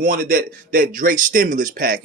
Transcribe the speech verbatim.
wanted that that Drake stimulus package.